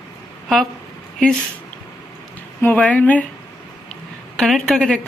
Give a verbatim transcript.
आप इस मोबाइल में कनेक्ट करके देख